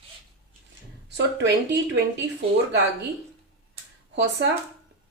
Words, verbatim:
so twenty twenty ಫೋರ್ಗಾಗಿ ಹೊಸ